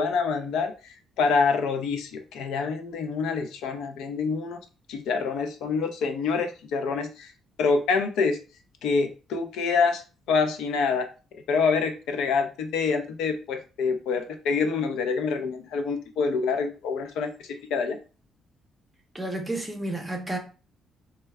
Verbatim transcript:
van a mandar para Rodicio, que allá venden una lechona, venden unos chicharrones, son los señores chicharrones crocantes que tú quedas fascinada. Pero a ver, antes de, antes de, pues, de poder despedirlo, me gustaría que me recomiendes algún tipo de lugar o una zona específica de allá. Claro que sí, mira, acá